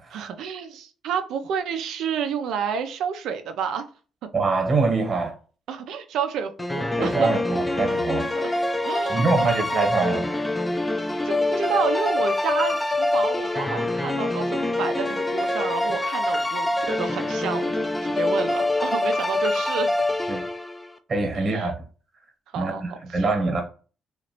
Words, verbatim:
它不会是用来烧水的吧？哇，这么厉害，烧水壶。这烧水壶开头，你这么快就猜出来了。就不知道，因为我家厨房里刚好就看到烧水壶摆在那个桌上，然后我看到我就觉得很像，我就别问了，没想到就是。对，可以，很厉害。好好好，嗯，轮到你了。